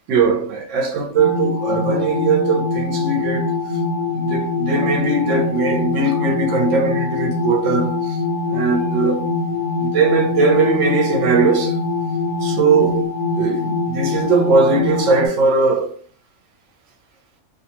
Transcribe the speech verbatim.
pure. As compared to urban area, the things we get, they, they may be that may, milk may be contaminated with water, and uh, there, may, there may be many scenarios. So uh, this is the positive side for uh,